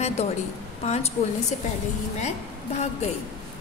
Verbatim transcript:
मैं दौड़ी, पाँच बोलने से पहले ही मैं भाग गई।